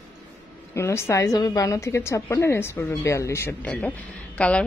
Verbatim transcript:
এগুলোর সাইজ হবে বান্ন থেকে ছাপ্পান্ন, রেঞ্জ পড়বে বিয়াল্লিশশো টাকা। কালার